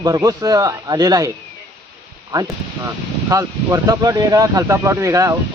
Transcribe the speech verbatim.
भरघोस आलेला आहे आणि हां खाल वरचा प्लॉट वेगळा खालचा प्लॉट वेगळा